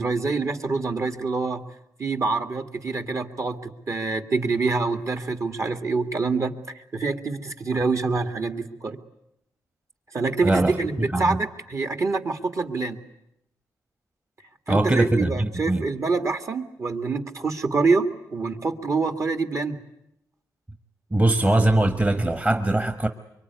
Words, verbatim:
رايز زي اللي بيحصل رولز اند رايز كده، اللي هو في بعربيات كتيره كده بتقعد تت- تجري بيها وتدرفت ومش عارف ايه والكلام ده. ففي اكتيفيتيز كتير قوي شبه الحاجات دي في القريه. لا فالاكتيفيتيز لا، دي كانت فكرة. بتساعدك، هي اكنك محطوط لك بلان. اه فانت كده شايف ايه كده بقى؟ شايف أكيد. البلد احسن ولا ان انت تخش قريه ونحط جوه القريه دي بلان؟ بص، هو زي ما قلت لك، لو حد راح القرية